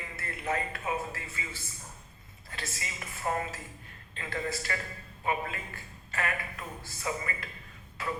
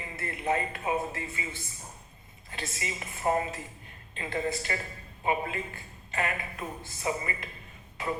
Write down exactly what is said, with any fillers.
in the light of the views received from the interested public and to submit proposals